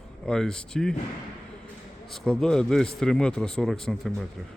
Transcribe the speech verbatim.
ай ес ті складає десь три метри сорок сантиметрів.